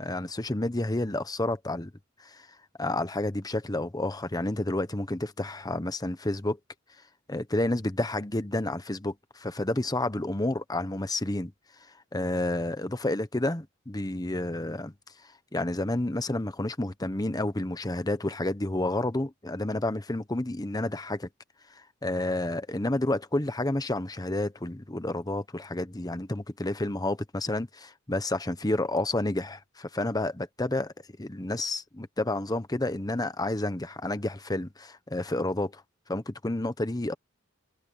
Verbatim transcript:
يعني السوشيال ميديا هي اللي اثرت على على الحاجه دي بشكل او باخر. يعني انت دلوقتي ممكن تفتح مثلا فيسبوك، آه، تلاقي ناس بتضحك جدا على الفيسبوك، ف- فده بيصعب الامور على الممثلين. آه، اضافه الى كده بي آه، يعني زمان مثلا ما كانوش مهتمين قوي بالمشاهدات والحاجات دي، هو غرضه ادام انا بعمل فيلم كوميدي ان انا اضحكك. آه انما دلوقتي كل حاجه ماشيه على المشاهدات وال- والايرادات والحاجات دي. يعني انت ممكن تلاقي فيلم هابط مثلا بس عشان فيه رقاصه نجح، ف- فانا ب- بتبع الناس، متبع نظام كده ان انا عايز انجح انجح الفيلم آه في ايراداته. فممكن تكون النقطه دي